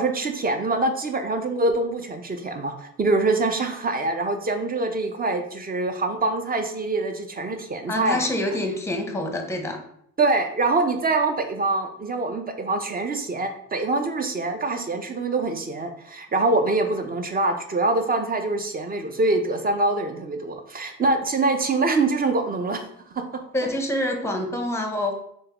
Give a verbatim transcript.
是吃甜的嘛，那基本上中国的东部全吃甜嘛。你比如说像上海呀、啊，然后江浙这一块，就是杭帮菜系列的，这全是甜啊，它菜。是有点甜口的，对的。对，然后你再往北方，你像我们北方全是咸，北方就是咸，尬咸，吃东西都很咸。然后我们也不怎么能吃辣，主要的饭菜就是咸为主，所以得三高的人特别多。那现在清淡就剩广东了。对，就是广东啊，或